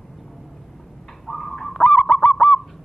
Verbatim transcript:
(no speech)